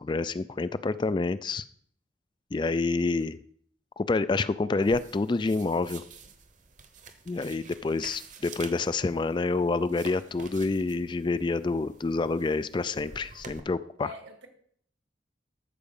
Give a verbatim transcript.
Compraria cinquenta apartamentos. E aí, compraria, acho que eu compraria tudo de imóvel. E aí, depois, depois dessa semana, eu alugaria tudo e viveria do, dos aluguéis para sempre, sem me preocupar.